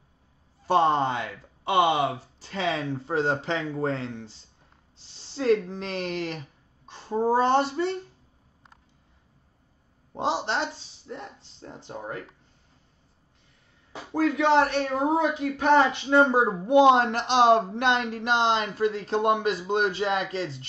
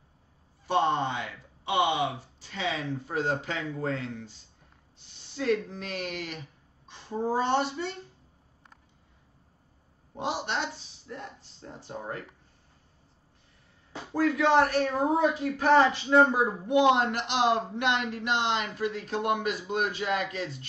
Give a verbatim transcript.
Five of ten for the Penguins. Sidney Crosby. Well, that's that's that's all right. We've got a rookie patch numbered one of ninety-nine for the Columbus Blue Jackets.